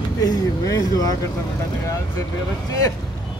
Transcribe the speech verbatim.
मैं दुआ करता बेटा